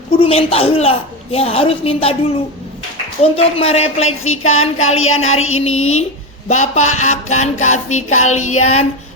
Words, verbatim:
kudu minta heula. Ya, harus minta dulu. Untuk merefleksikan kalian hari ini, Bapak akan kasih kalian